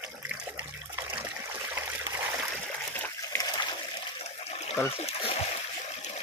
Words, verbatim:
కలిసి